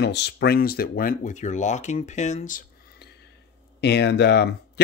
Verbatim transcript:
springs that went with your locking pins. And um, yeah.